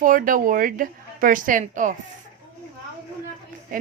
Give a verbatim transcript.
for the word percent off.